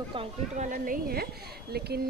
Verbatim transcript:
concrete वाला नहीं है, लेकिन